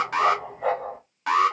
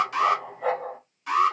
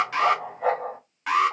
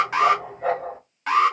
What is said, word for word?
(no speech)